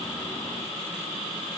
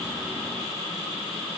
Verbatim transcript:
(no speech)